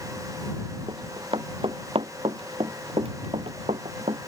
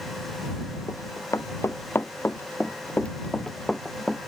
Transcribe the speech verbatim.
(no speech)